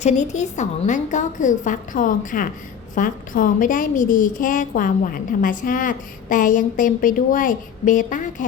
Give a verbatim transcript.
ชนิดที่สองนั่นก็คือฟักทองค่ะฟักทองไม่ได้มีดีแค่ความหวานธรรมชาติแต่ยังเต็มไปด้วยเบต้าแค